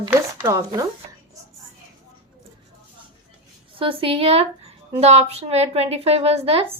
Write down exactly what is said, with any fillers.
this problem. So see here in the option where twenty-five was there,